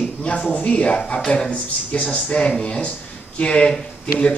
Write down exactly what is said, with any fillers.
Μια φοβία απέναντι στις ψυχικές ασθένειες και την